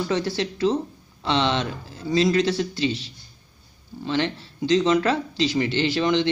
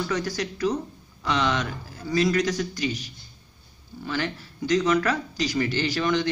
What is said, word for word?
হইতেছে টু আর মিনিট হইতেছে ত্রিশ, মানে দুই ঘন্টা ত্রিশ মিনিট। এই হিসেবে আমরা যদি